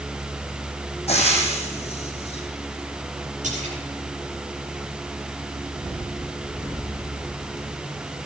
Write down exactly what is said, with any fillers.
(no speech)